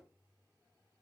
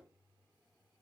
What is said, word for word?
(no speech)